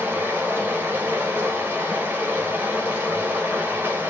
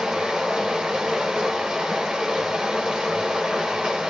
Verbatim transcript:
(no speech)